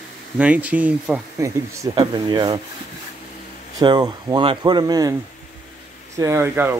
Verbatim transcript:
nineteen eighty-seven, yeah. So when I put them in, see how I got a